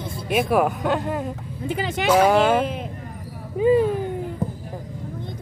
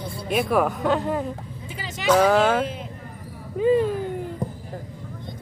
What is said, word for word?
Ya kok. Nanti kena share.